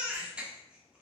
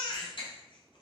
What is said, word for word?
(no speech)